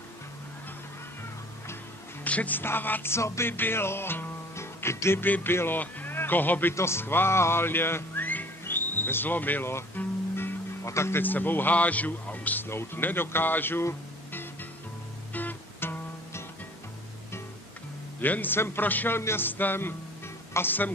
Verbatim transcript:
Představa, co by bylo, kdyby bylo, koho by to schválně nezlomilo. A tak teď sebou hážu a usnout nedokážu. Jen jsem prošel městem a jsem